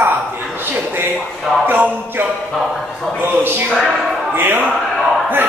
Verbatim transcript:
大田姓地工作无收，行。